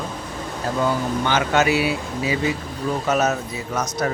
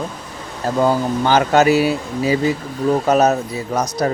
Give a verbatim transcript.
এবং mercury navy blue colour যে গ্লাসটা